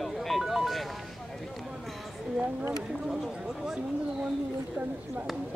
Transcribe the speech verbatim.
Yeah, I'm the one who was done smiling.